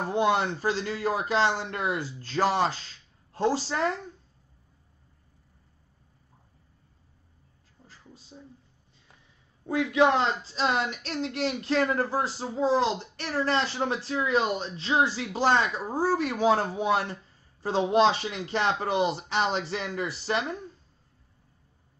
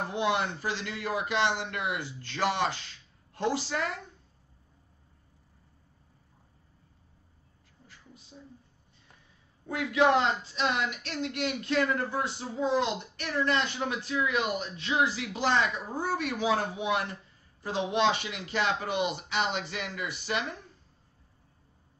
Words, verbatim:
One for the New York Islanders, Josh Ho-Sang. Josh Ho-Sang. We've got an In the Game Canada versus the World International Material Jersey Black Ruby one of one for the Washington Capitals, Alexander Semin.